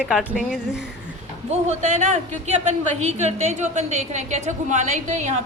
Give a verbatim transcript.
काट लेंगे वो होता है ना, क्योंकि अपन वही करते हैं जो अपन देख रहे हैं कि अच्छा घुमाना ही तो है यहाँ